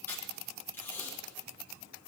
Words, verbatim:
(no speech)